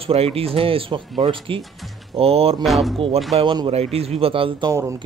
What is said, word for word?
varieties हैं इस वक्त बर्ड्स की, और मैं आपको वन बाय वन वैरायटीज़ भी बता देता हूँ और उनके